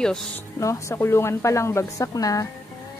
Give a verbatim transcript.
no? Sa kulungan pa lang bagsak na.